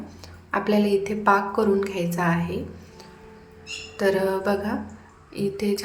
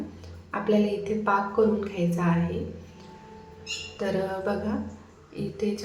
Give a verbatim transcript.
आपल्याला इथे पाक करून घ्यायचा आहे. तर बघा इथे